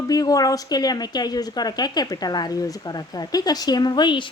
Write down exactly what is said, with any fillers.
भी वाला, उसके लिए हमें क्या यूज कर रखा है, कैपिटल आर यूज कर रखा है। ठीक है, सेम वही